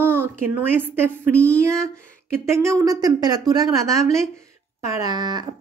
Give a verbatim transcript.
que no esté fría, que tenga una temperatura agradable para,